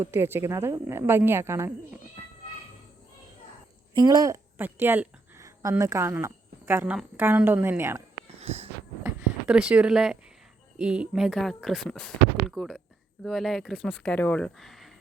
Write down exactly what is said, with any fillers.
കുത്തി വെച്ചേക്കുന്നത്. അത് ഭംഗിയാക്കണം. നിങ്ങൾ പറ്റിയാൽ വന്ന് കാണണം. കാരണം കാണേണ്ട ഒന്ന് തന്നെയാണ് തൃശ്ശൂരിലെ ഈ മെഗാ ക്രിസ്മസ് പുൽക്കൂട്. അതുപോലെ ക്രിസ്മസ് കരോൾ,